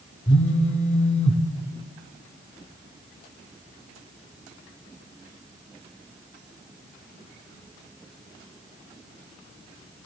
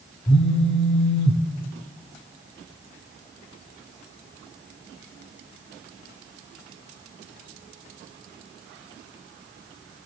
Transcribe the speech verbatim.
(no speech)